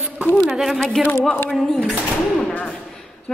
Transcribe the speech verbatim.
skorna, det är de här gråa Ornee-skorna.